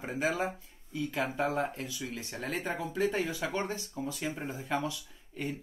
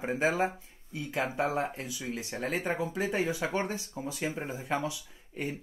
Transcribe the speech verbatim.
aprenderla y cantarla en su iglesia. La letra completa y los acordes, como siempre, los dejamos en